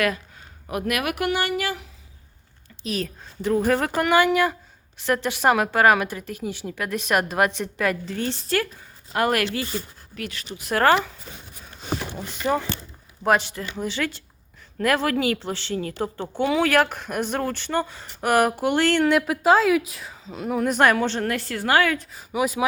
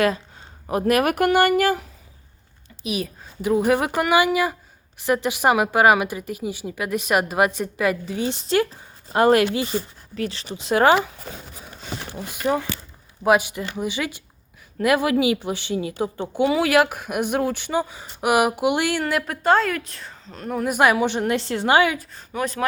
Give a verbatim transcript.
Це одне виконання і друге виконання. Все те ж саме, параметри технічні п'ятдесят, двадцять п'ять, двісті, але вихід під штуцера, ось, бачите, лежить не в одній площині. Тобто, кому як зручно. Коли не питають, ну, не знаю, може не всі знають, ну, ось